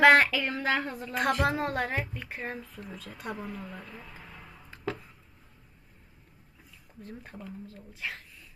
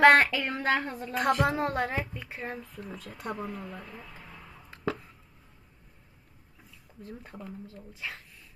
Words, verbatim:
Ben elimden hazırlamıştım. Taban olarak bir krem süreceğim. Taban olarak. Bizim tabanımız olacak.